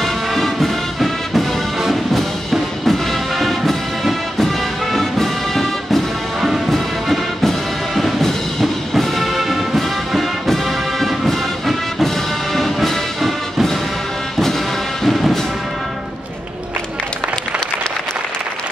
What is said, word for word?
(no speech)